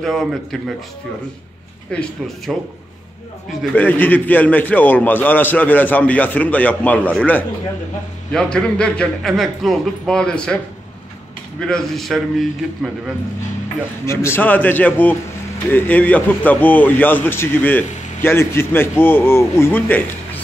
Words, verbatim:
Devam ettirmek istiyoruz. Eş dost çok. Biz de böyle gidip gelmekle olmaz. Ara sıra böyle tam bir yatırım da yapmalılar öyle. Yatırım derken emekli olduk maalesef. Biraz işlerim iyi gitmedi. Ben ya, şimdi sadece bu e, ev yapıp da bu yazlıkçı gibi gelip gitmek bu e, uygun değil.